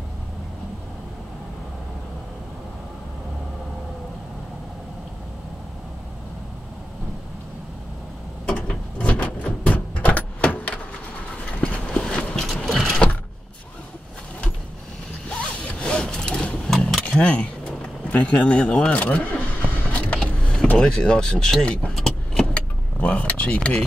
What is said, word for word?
Okay, back in the other way, right? Well, at least it's nice and cheap. Well, cheap-ish.